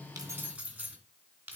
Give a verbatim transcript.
(no speech)